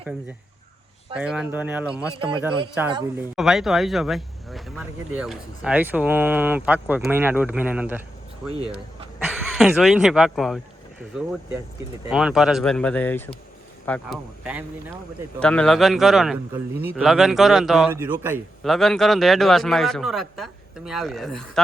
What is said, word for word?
સમજે કઈ વાંધો નહીં, હાલો મસ્ત મજાનો ચા પી લઈએ. ભાઈ તો આવીજો ભાઈ, હવે તમારે કે દે આવું છે? આવીશું પાક્કો એક મહિના દોઢ મહિનાની અંદર જોઈએ. હવે જોઈ નહીં પાક્કો આવે જોવું ત્યાં કેટલી ઓન પરેશભાઈ ને બધા આવીશું પાક્કો. ટાઈમ લઈને આવો બધા. તમે લગન કરો ને લગન કરો ને તો રોકાઈએ, લગન કરો ને તો એડવાન્સ માં આવીશું. તમે આવી